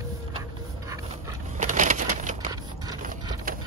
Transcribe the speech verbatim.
(no speech)